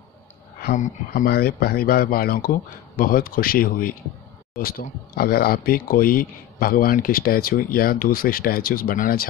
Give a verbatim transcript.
हम हमारे परिवार वालों को बहुत खुशी हुई। दोस्तों, अगर आप भी कोई भगवान की स्टैचू या दूसरे स्टैचूज बनाना चाहते